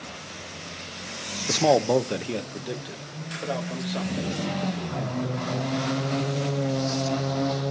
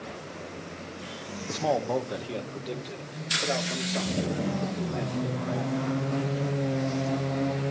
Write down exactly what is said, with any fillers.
The small boat that he had predicted put out from sunset.